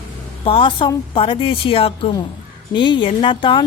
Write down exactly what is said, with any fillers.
பாசம் பரதேசியாக்கும். நீ என்னத்தான்